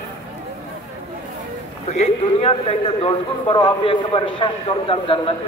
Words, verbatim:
তো এই দুনিয়ার চাইতে দশ গুণ বড় হবে একেবারে শেষ দরজার জান্নাত।